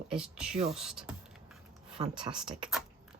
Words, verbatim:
is just fantastic.